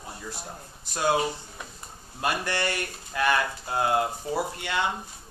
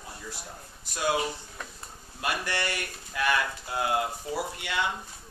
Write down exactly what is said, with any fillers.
on your stuff. So Monday at uh, four p m